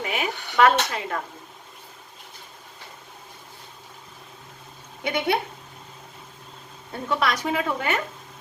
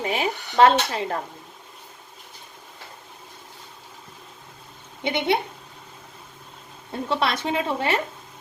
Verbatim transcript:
में बालूशाही डालूंगी। ये देखिए इनको पाँच मिनट हो गए,